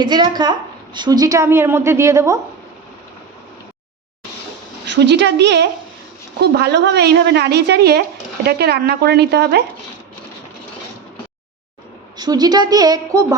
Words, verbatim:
ভেজে রাখা সুজিটা আমি এর মধ্যে দিয়ে দেব। সুজিটা দিয়ে খুব ভালোভাবে এইভাবে নাড়িয়ে চাড়িয়ে এটাকে রান্না করে নিতে হবে। সুজিটা দিয়ে খুব